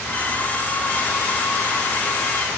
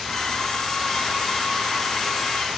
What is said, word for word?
(no speech)